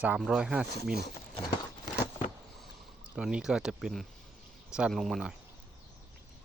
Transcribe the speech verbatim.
สามร้อยห้าสิบมิลนะครับตัวนี้ก็จะเป็นสั้นลงมาหน่อย